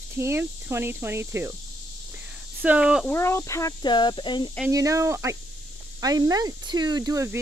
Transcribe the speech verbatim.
sixteenth, twenty twenty-two. So we're all packed up, and, and you know, I, I meant to do a video